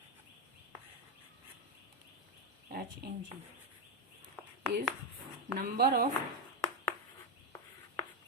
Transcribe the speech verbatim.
H N G is number of